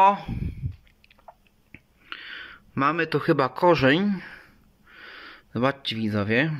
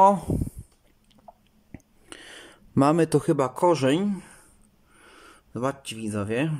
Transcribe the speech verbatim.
O, mamy tu chyba korzeń. Zobaczcie widzowie.